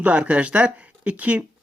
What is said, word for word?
Bu da arkadaşlar iki